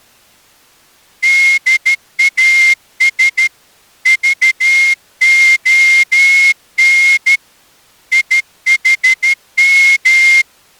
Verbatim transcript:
(no speech)